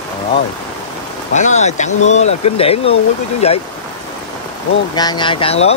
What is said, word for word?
Rồi, phải nói là chặn mưa là kinh điển luôn quý cô chú vị. Ngày ngày càng lớn.